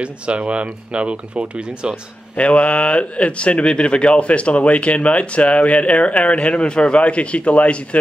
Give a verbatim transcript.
So um, no, we're looking forward to his insights. Now, uh, it seemed to be a bit of a goal fest on the weekend, mate. Uh, we had Aaron Henneman for Avoca kick the lazy third.